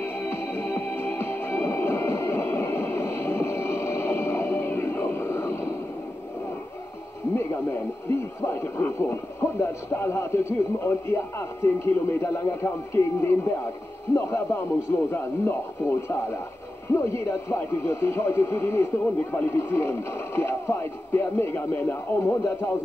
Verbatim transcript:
Mega Man, die zweite Prüfung. hundert stahlharte Typen und ihr achtzehn Kilometer langer Kampf gegen den Berg. Noch erbarmungsloser, noch brutaler. Nur jeder Zweite wird sich heute für die nächste Runde qualifizieren. Der Fight der Mega Männer um hunderttausend